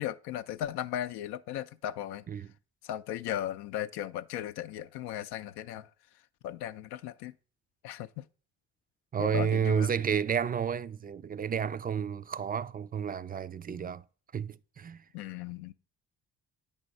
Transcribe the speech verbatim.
được, cái là tới tận năm ba thì lúc đấy là thực tập rồi. Ừ. Xong tới giờ ra trường vẫn chưa được trải nghiệm cái mùa hè xanh là thế nào, vẫn đang rất là tiếc. Nghe Thôi, nói thì vui lắm. dây cái đem thôi, dây cái đấy đem nó không khó, không không làm ra gì gì được. Ừ.